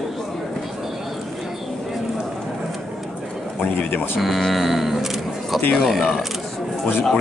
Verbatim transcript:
おにぎり出ましたねっていうような